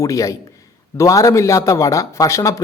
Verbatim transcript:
കൂടിയായി. ദ്വാരമില്ലാത്ത വട ഭക്ഷണ